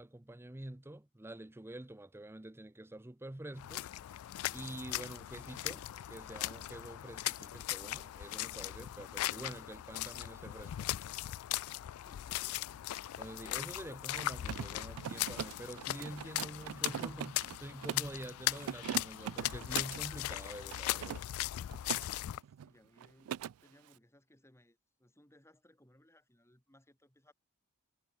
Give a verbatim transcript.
acompañamiento. La lechuga y el tomate obviamente tienen que estar súper frescos. Y bueno, un quesito, que sea un queso fresquito, que esté bueno. Eso me parece perfecto. Y bueno, que el pan también esté fresco. Entonces sí, eso sería como la hamburguesa más bien para mí. Pero sí entiendo mucho su incomodidad de lo de la hamburguesa, porque sí es complicado de verdad. Y a mí tenía hamburguesas que se me... es un desastre comérmelas, al final más que todo empieza a